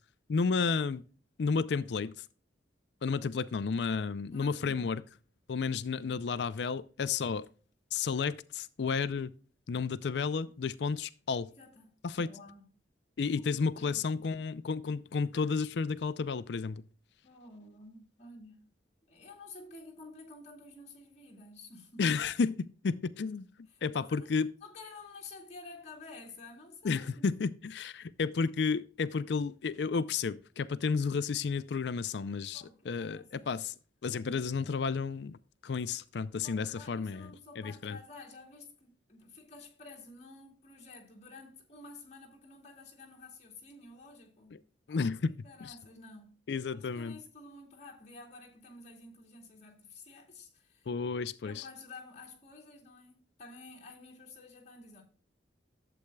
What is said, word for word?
Numa, numa template, ou numa template não, numa, numa framework, pelo menos na, na de Laravel, é só select where nome da tabela, dois pontos, all. Está feito. Uau. E, e tens uma coleção com, com, com, com todas as pessoas daquela tabela, por exemplo. Oh, olha. Eu não sei porque é que complicam tanto as nossas vidas. É pá, porque. Não querem nos chatear a cabeça, não sei. É porque, é porque ele, eu, eu percebo que é para termos o raciocínio de programação, mas é uh, pá, as empresas não trabalham com isso, pronto, assim, dessa forma é, é diferente. Já viste que ficas preso num projeto durante uma semana porque não estás a chegar no raciocínio, lógico. Caraças, não. Exatamente. Isso tudo muito rápido e agora é que temos as inteligências artificiais. Pois, pois. Para ajudar as coisas, não é? Também as minhas professoras já estão a dizer.